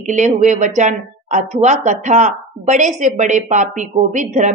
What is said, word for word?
निकले हुए वचन अथवा कथा बड़े से बड़े पापी को भी धर्म